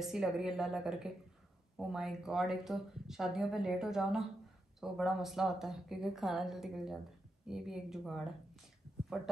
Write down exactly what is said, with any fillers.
ऐसी लग रही है अल्लाह अल्लाह करके। ओ माय गॉड, एक तो शादियों पे लेट हो जाओ ना तो बड़ा मसला होता है क्योंकि खाना जल्दी गल जाता है। ये भी एक जुगाड़ है।